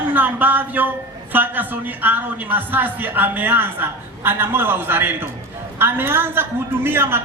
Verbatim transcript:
Na ambavyo Ferguson Aaron Masasi ameanza, ana moyo wa uzalendo. Ameanza kuhudumia